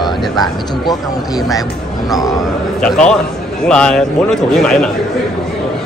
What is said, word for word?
Ở Nhật Bản với Trung Quốc trong thi hôm nay hôm nọ chả có, cũng là bốn đối thủ như vậy mà.